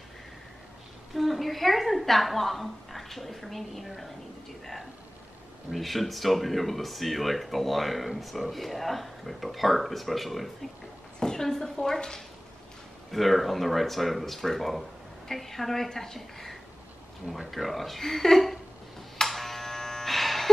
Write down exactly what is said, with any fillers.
Mm, your hair isn't that long, actually, for me to even really need to do that. I mean, you should still be able to see, like, the line and stuff. Yeah. Like, the part, especially. Which one's the four? They're on the right side of the spray bottle. Okay, how do I attach it? Oh my gosh.